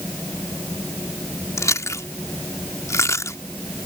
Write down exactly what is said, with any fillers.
(no speech)